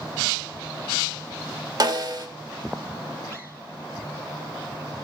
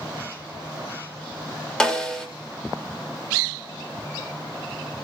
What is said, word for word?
(no speech)